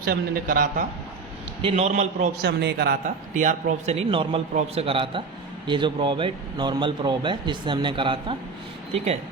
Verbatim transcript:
से हमने करा था, ये नॉर्मल प्रोब से हमने करा था, टीआर प्रोब से नहीं, नॉर्मल प्रोब से करा था। ये जो प्रोब है नॉर्मल प्रोब है जिससे हमने करा था, ठीक है।